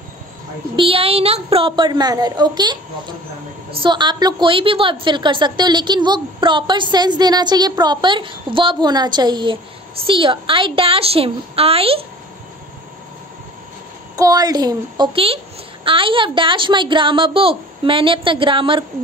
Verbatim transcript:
B I in a proper manner, okay. सो आप लोग कोई भी वर्ब फिल कर सकते हो, लेकिन वो प्रॉपर सेंस देना चाहिए, प्रॉपर वर्ब होना चाहिए। सी I dash him, I called him, okay. I have dash my grammar book, मैंने अपना ग्रामर